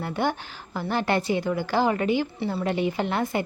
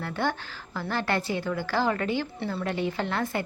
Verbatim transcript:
അത് ഒന്ന് അറ്റാച്ച് ചെയ്ത് കൊടുക്കുക. ഓൾറെഡി നമ്മുടെ ലീഫെല്ലാം സെറ്റ്